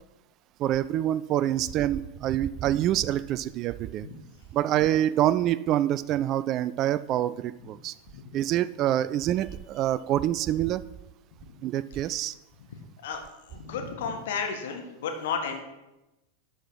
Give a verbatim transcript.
for everyone. For instance, I, I use electricity every day, but I don't need to understand how the entire power grid works. Is it, uh, isn't it uh, coding similar in that case? Uh, Good comparison, but not